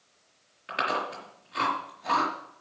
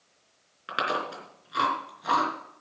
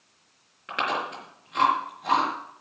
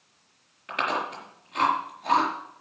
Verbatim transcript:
(no speech)